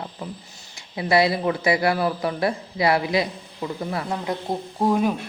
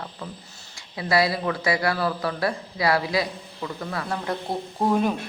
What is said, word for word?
അപ്പം എന്തായാലും കൊടുത്തേക്കാന്ന് ഓർത്തുകൊണ്ട് രാവിലെ കൊടുക്കുന്ന നമ്മുടെ കുക്കൂനും